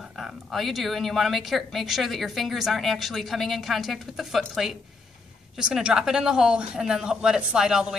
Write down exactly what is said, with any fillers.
um, all you do, and you want to make, make sure that your fingers aren't actually coming in contact with the foot plate. Just going to drop it in the hole and then let it slide all the way